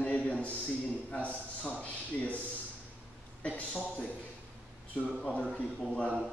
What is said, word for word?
Scandinavian scene as such is exotic to other people than